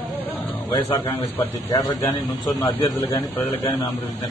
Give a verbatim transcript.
YSR Congress party cadre కానీ నుంచున్న అభ్యర్థులు కానీ ప్రజలకు కానీ